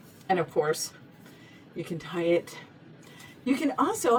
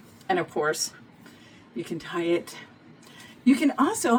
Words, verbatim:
And of course, you can tie it. You can also